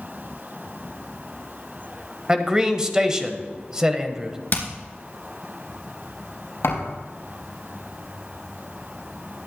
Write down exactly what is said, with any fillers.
At Green Station, said Andrews.